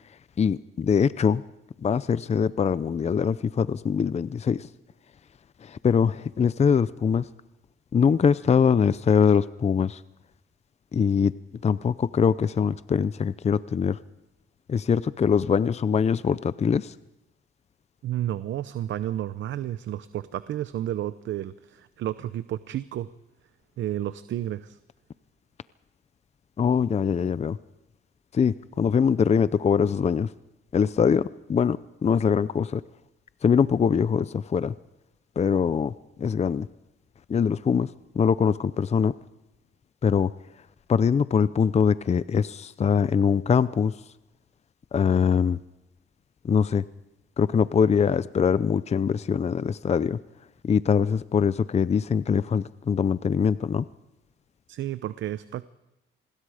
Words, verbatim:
y de hecho va a ser sede para el Mundial de la FIFA dos mil veintiséis. Pero el estadio de los Pumas, nunca he estado en el estadio de los Pumas y tampoco creo que sea una experiencia que quiero tener. ¿Es cierto que los baños son baños portátiles? No, son baños normales. Los portátiles son del, o- del el otro equipo chico, eh, los Tigres. Oh, ya, ya, ya, ya veo. Sí, cuando fui a Monterrey me tocó ver esos baños. El estadio, bueno, no es la gran cosa. Se mira un poco viejo desde afuera, pero es grande. Y el de los Pumas, no lo conozco en persona, pero partiendo por el punto de que está en un campus, am, no sé, creo que no podría esperar mucha inversión en el estadio. Y tal vez es por eso que dicen que le falta tanto mantenimiento, ¿no? Sí, porque es